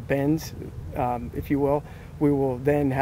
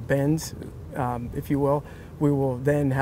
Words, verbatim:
bends, um, if you will, we will then have